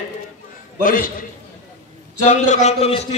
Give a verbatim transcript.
वरिष्ठ चंद्रकांत मिस्त्री